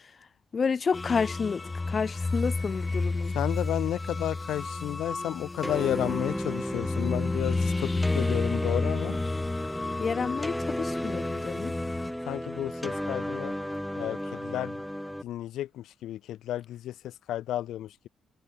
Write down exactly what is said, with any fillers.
Böyle çok karşında, karşısındasın bu durumun. Sen de ben ne kadar karşındaysam o kadar yaranmaya çalışıyorsun. Ben biraz distopik geliyorum doğru ama. Yaranmaya çalışmıyorum canım. Sanki bu ses kaydını e, kediler dinleyecekmiş gibi, kediler gizlice ses kaydı alıyormuş gibi.